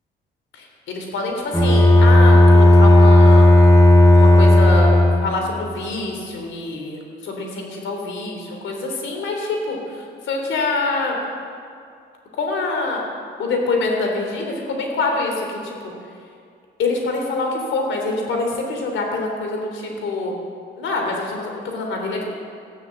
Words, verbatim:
Eles podem, tipo assim, ah, colocar uma uma coisa falar sobre o vício e sobre incentivo ao vício, coisas assim, mas, tipo, foi o que a com a o depoimento da Virgínia, ficou bem claro isso, que, tipo, eles podem falar o que for, mas eles podem sempre jogar aquela coisa do tipo: "Não, mas eu só não tô não tô fazendo nada ilegal".